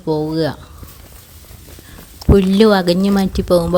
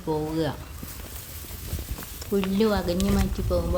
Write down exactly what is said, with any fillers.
പോവുക. പുല്ല് വകഞ്ഞു മാറ്റി പോകുമ്പോൾ